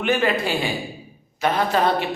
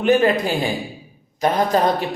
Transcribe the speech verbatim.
खुले बैठे हैं, तरह तरह के